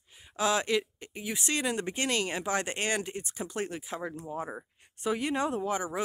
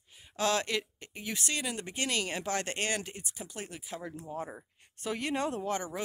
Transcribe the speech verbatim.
Uh, it you see it in the beginning, and by the end, it's completely covered in water. So you know the water rose.